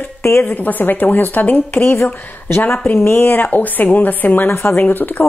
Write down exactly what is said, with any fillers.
certeza que você vai ter um resultado incrível já na primeira ou segunda semana fazendo tudo que eu